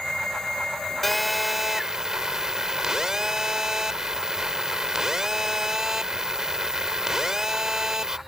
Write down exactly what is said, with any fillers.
(no speech)